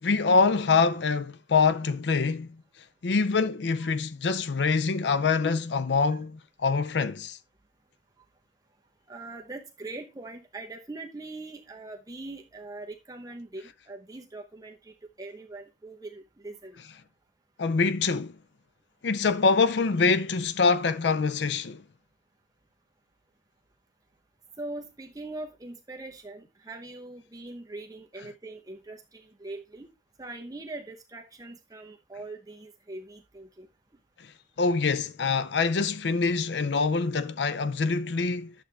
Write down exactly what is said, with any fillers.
We all have a part to play, even if it's just raising awareness among our friends. Uh, that's great point. I definitely uh, be uh, recommending uh, this documentary to anyone who will listen. And me too. It's a powerful way to start a conversation. So, speaking of inspiration, have you been reading anything interesting lately? So, I need a distractions from all these heavy thinking. Oh, yes, uh, I just finished a novel that I absolutely